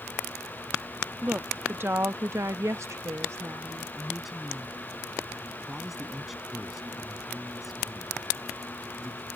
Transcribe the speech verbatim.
Look, the doll who died yesterday is now. I need to know, why is the inch close?